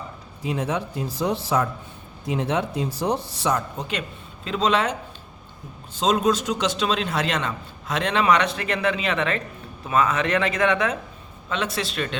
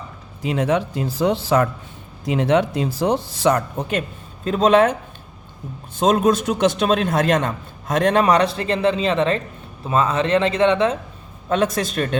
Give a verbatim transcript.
तीन हज़ार तीन सौ साठ तीन हज़ार तीन सौ साठ ओके। फिर बोला है sold goods to customer in Haryana. Haryana Maharashtra के अंदर नहीं आता राइट, तो हरियाणा किधर आता है, अलग से स्टेट है